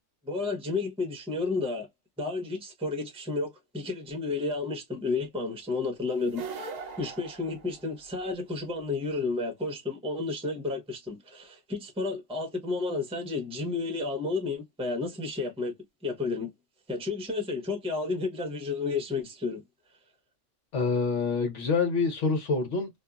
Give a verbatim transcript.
Bu aralar cime gitmeyi düşünüyorum da daha önce hiç spor geçmişim yok. Bir kere cim üyeliği almıştım. Üyelik mi almıştım onu hatırlamıyorum. üç beş gün gitmiştim. Sadece koşu bandına yürüdüm veya koştum. Onun dışında bırakmıştım. Hiç spora altyapım olmadan sence cim üyeliği almalı mıyım? Veya nasıl bir şey yapmayı yapabilirim? Ya çünkü şöyle söyleyeyim. Çok yağlıyım ve biraz vücudumu geliştirmek istiyorum. Ee, güzel bir soru sordun.